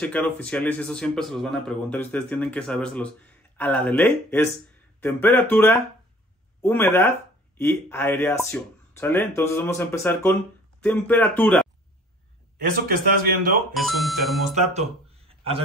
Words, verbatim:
checar oficiales y eso siempre se los van a preguntar y ustedes tienen que sabérselos a la de ley. Es temperatura, humedad y aireación, ¿sale? Entonces vamos a empezar con temperatura. Eso que estás viendo es un termostato.